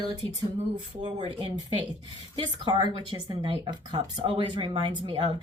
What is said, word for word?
ability to move forward in faith. This card, which is the Knight of Cups, always reminds me of